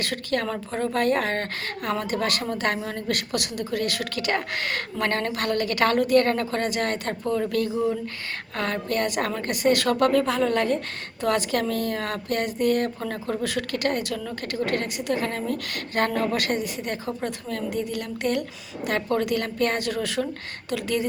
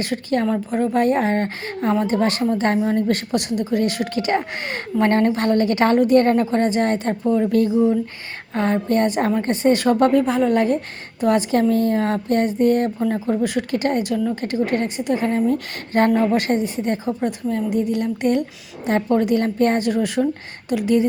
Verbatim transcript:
শুটকি আমার বড় ভাই আর আমাদের বাসার মধ্যে আমি অনেক বেশি পছন্দ করি এই শুটকিটা, মানে অনেক ভালো লাগে। এটা আলু দিয়ে রান্না করা যায়, তারপর বেগুন আর পেঁয়াজ, আমার কাছে সবভাবেই ভালো লাগে। তো আজকে আমি পেঁয়াজ দিয়ে ভুনা করব শুটকিটা, এর জন্য কেটে কুটে রাখছি। তো এখানে আমি রান্না বসাই দিচ্ছি। দেখো, প্রথমে আমি দিয়ে দিলাম তেল, তারপর দিলাম পেঁয়াজ রসুন, তো দিয়ে